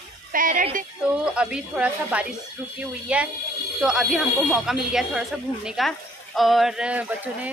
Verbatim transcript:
Parrot. तो अभी थोड़ा सा बारिश रुकी हुई है, तो अभी हमको मौका मिल गया थोड़ा सा घूमने का, और बच्चों ने